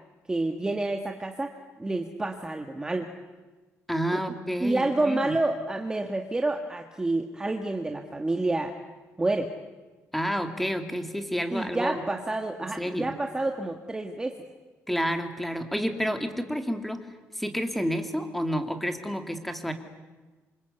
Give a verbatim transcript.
que viene a esa casa les pasa algo malo. Ah, ok. Y algo ok. malo ah, me refiero a que alguien de la familia muere. Ah, ok, ok, sí, sí, algo, Y ya ha algo pasado, ajá, ya serio. ha pasado como tres veces. Claro, claro. Oye, pero ¿y tú, por ejemplo, sí crees en eso o no? ¿O crees como que es casual?